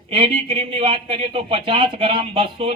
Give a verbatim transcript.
એડી cream ની વાત કરીએ તો પચાસ ગ્રામ બસો